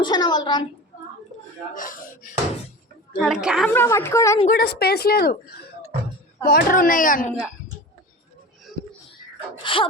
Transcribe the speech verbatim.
చూసానా వాళ్ళు రాని అక్కడ కెమెరా పట్టుకోవడానికి కూడా స్పేస్ లేదు, వాటర్ ఉన్నాయి కానీ.